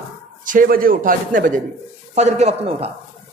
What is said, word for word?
छः बजे उठा, जितने बजे भी, फजर के वक्त में उठा,